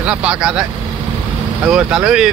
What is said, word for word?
எல்லாம் பார்க்காத அது ஒரு தலைவலி.